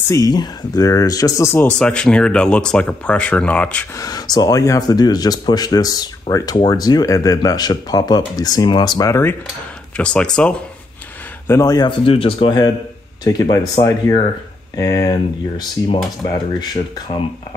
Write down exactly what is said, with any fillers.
see, there's just this little section here that looks like a pressure notch. So all you have to do is just push this right towards you, and then that should pop up the C MOS battery, just like so. Then all you have to do is just go ahead, take it by the side here, and your C MOS battery should come out.